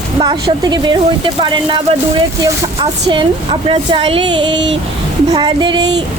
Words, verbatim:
বাসা থেকে বের হইতে পারেন না বা দূরে কেউ আছেন, আপনারা চাইলে এই ভাইয়াদের এই